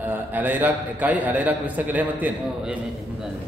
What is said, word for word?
ඇලයිරක් එකයි ඇලයිරක් විස්ස කියලා එහෙම තියෙනවා. ඔව් එහෙම එහෙම